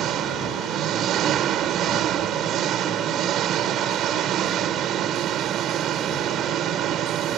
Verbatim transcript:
(no speech)